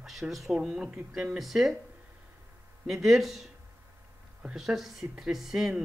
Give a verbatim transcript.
Aşırı sorumluluk yüklenmesi nedir? Arkadaşlar stresin